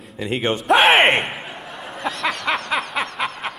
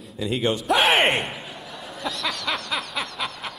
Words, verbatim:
and he goes, "Hey!"